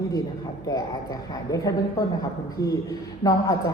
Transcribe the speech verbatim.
ที่ดีนะครับแต่อาจจะหายได้แค่เบื้องต้นนะครับคุณพี่น้องอาจจะ